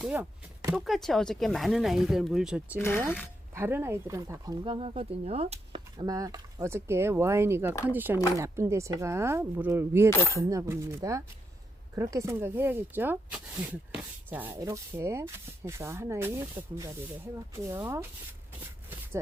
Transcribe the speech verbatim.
있고요. 똑같이 어저께 많은 아이들 물 줬지만 다른 아이들은 다 건강하거든요. 아마 어저께 워아이니가 컨디션이 나쁜데 제가 물을 위에다 줬나 봅니다. 그렇게 생각해야겠죠. 자, 이렇게 해서 하나의 또 분갈이를 해봤고요.